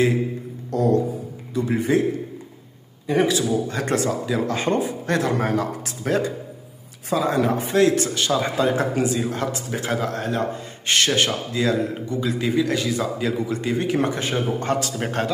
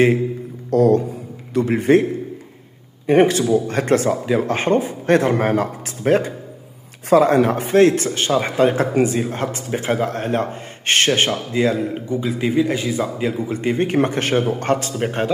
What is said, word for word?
اي او دبليو، غير نكتبوا هاد ثلاثه ديال الاحرف غيظهر معنا التطبيق. صراحه انا فايت شرح طريقه تنزيل هاد التطبيق هذا على الشاشه ديال جوجل تي في، الاجهزه ديال جوجل تي في. كما كتشاهدوا هاد التطبيق هذا